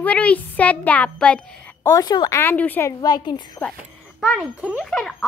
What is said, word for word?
literally said that, but also Andrew said like and subscribe. Bonnie, can you get